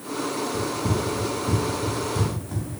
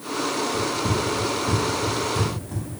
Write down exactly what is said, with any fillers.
(no speech)